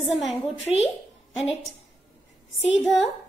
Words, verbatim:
is a mango tree, and it see the